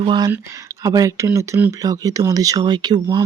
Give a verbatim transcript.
one আবার একটা নতুন ব্লগে তোমাদের সবাইকে ওয়ার্ম